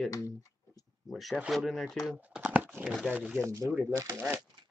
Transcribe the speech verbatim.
getting with Sheffield in there too. And the guys are getting booted left and right.